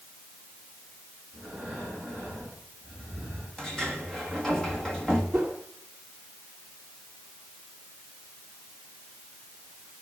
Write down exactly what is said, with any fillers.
(no speech)